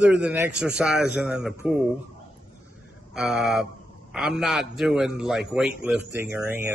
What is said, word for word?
Other than exercising in the pool, uh, I'm not doing like weightlifting or anything.